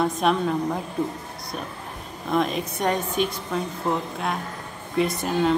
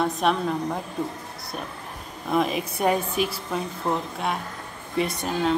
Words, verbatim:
सम number two. So exercise six point four का question number